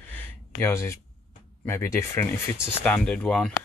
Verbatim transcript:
Yours is maybe different if it's a standard one.